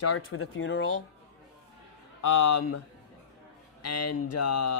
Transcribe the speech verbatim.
starts with a funeral. Um, and, uh...